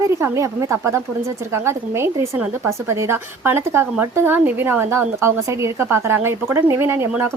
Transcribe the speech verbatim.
Kaveri family எப்பவுமே தப்பாக தான் புரிஞ்சு வச்சிருக்காங்க. அதுக்கு மெயின் ரீசன் வந்து பசுபதி தான். பணத்துக்காக மட்டும்தான் நிவினா வந்து அவங்க சைடு இருக்க பார்க்குறாங்க. இப்போ கூட நிவினா யமுனாக்கு